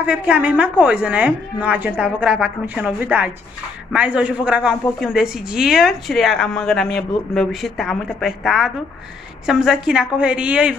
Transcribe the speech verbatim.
Ver porque é a mesma coisa, né? Não adiantava gravar que não tinha novidade. Mas hoje eu vou gravar um pouquinho desse dia. Tirei a manga da minha, do meu vestido, tava muito apertado. Estamos aqui na correria e